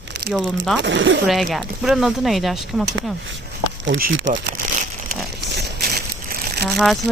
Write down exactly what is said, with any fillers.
yolundan buraya geldik. Buranın adı neydi aşkım, hatırlıyor musun? Oishi Park. Evet. Yani hayatımda